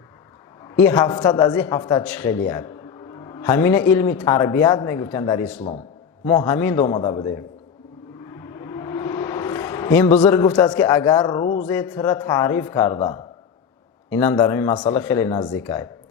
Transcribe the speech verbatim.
این هفتاد از این هفتاد چی خیلی هست. همین علم تربیت میگفتن در اسلام. ما همین دوماده بدیم. این بزرگ گفته است که اگر روزت را تعریف کردن، اینم در این مسئله خیلی نزدیک است.